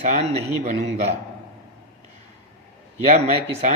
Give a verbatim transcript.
किसान नहीं बनूंगा या मैं किसान